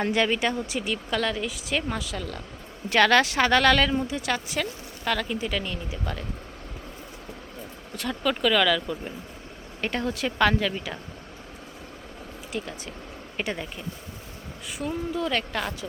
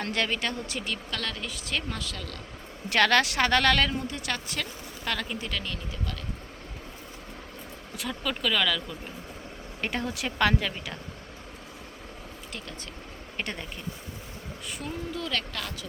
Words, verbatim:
পাঞ্জাবিটা হচ্ছে deep colour এসছে, মাশাআল্লাহ। যারা সাদা লালের মধ্যে চাচ্ছেন তারা কিন্তু এটা নিয়ে নিতে পারেন, ঝটপট করে অর্ডার করবেন। এটা হচ্ছে পাঞ্জাবিটা, ঠিক আছে। এটা দেখেন সুন্দর একটা আঁচল